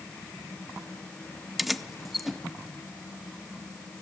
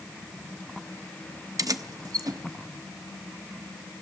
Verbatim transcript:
(no speech)